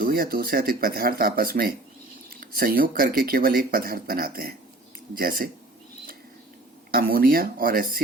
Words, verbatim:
दो या दो से अधिक पदार्थ आपस में संयोग करके केवल एक पदार्थ बनाते हैं, जैसे अमोनिया और एच सी